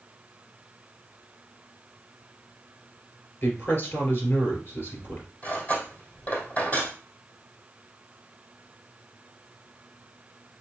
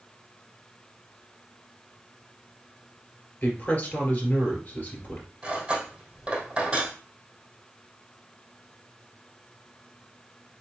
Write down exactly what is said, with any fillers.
They pressed on his nerves, as he put it.